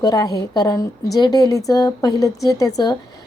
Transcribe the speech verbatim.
cooker आहे, कारण जे डेलीचं पहिलं जे त्याचं